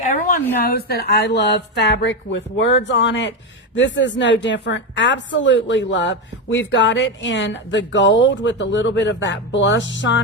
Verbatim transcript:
Everyone knows that I love fabric with words on it. This is no different. Absolutely love. We've got it in the gold with a little bit of that blush shine